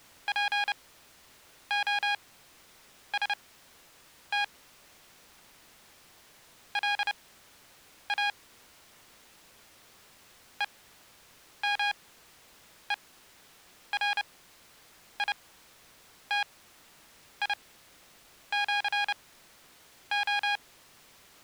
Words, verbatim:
(no speech)